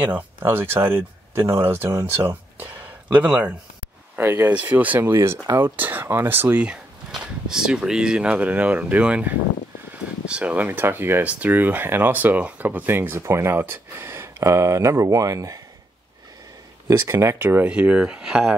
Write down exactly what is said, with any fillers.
you know, I was excited, didn't know what I was doing, so live and learn. Alright guys, fuel assembly is out. Honestly, super easy now that I know what I'm doing. So let me talk you guys through, and also a couple things to point out. Uh, number one, this connector right here has